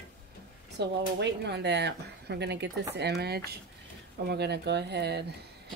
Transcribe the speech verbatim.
So while we're waiting on that, we're going to get this image and we're going to go ahead